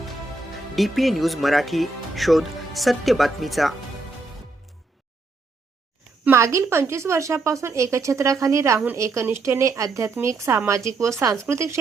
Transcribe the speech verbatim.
DPA news Marathi, शोध सत्य बातमीचा। मागील पंचवीस वर्षापासून एकछत्राखाली राहून एकनिष्ठेने आध्यात्मिक, सामाजिक व सांस्कृतिक